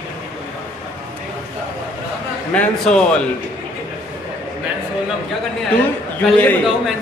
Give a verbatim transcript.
मैनसोल मैनसोल में हम क्या करने आए हैं?